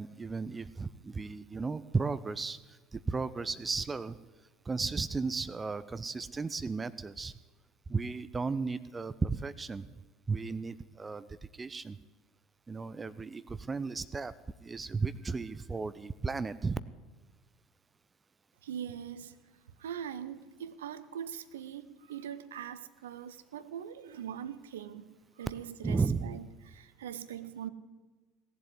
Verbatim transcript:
Even if we, you know, progress, the progress is slow. Consistency, uh, consistency matters. We don't need a perfection. We need a dedication. You know, every eco-friendly step is a victory for the planet. Yes, and if art could speak, it would ask us for only one thing, that is respect. Respect for